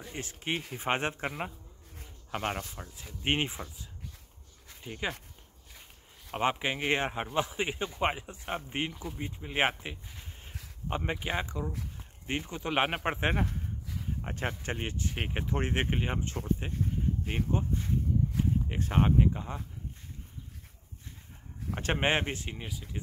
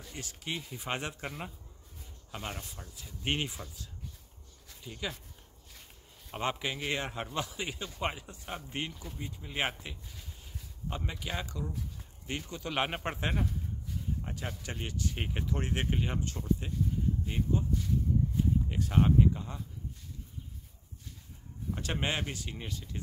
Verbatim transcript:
इसकी हिफाजत करना हमारा फ़र्ज है, दीनी फ़र्ज है। ठीक है। अब आप कहेंगे यार हर वक्त ये ख्वाजा साहब दीन को बीच में ले आते, अब मैं क्या करूं, दीन को तो लाना पड़ता है ना। अच्छा चलिए ठीक है, थोड़ी देर के लिए हम छोड़ते दीन को। एक साहब ने कहा, अच्छा मैं अभी सीनियर सिटीजन